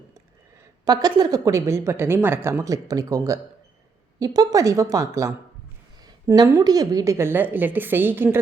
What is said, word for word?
பக்கத்தில் இருக்கக்கூடிய பெல் பட்டனை மறக்காமல் கிளிக் பண்ணிக்கோங்க. இப்போ பதிவை பார்க்கலாம். நம்முடைய வீடுகளில் இல்லாட்டி செய்கின்ற